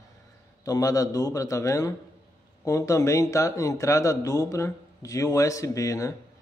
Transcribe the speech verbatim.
tomada dupla, tá vendo? Com também tá entrada dupla de U S B, né?